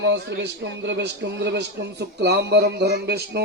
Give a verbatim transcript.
श्री विष्णुं विष्णुं विष्णुं शुक्लांबरं धरं विष्णु